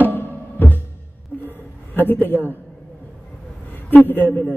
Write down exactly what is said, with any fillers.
อาทิตยาที่เดินไปไหน